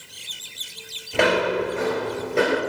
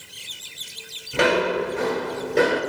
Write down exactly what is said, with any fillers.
(no speech)